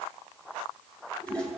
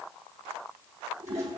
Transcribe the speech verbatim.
(no speech)